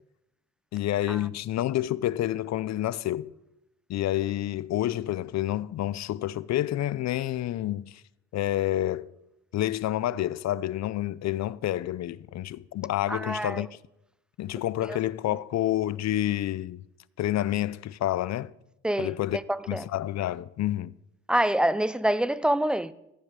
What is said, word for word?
E aí a Ah, gente não deu chupeta a ele no- quando ele nasceu. E aí, hoje, por exemplo, ele não, não chupa chupeta nem, nem, é, leite na mamadeira, sabe? Ele não, ele não pega mesmo. A gente- a água que a gente está dando, ai, a gente comprou eu aquele copo de treinamento que fala, né? Para ele sei, sei poder qual que é. começar a beber água. Uhum. Ah, e, ah, nesse daí ele toma o leite.